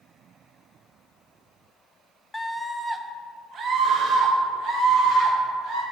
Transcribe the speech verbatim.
(no speech)